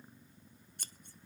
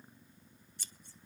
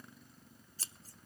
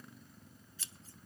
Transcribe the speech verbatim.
(no speech)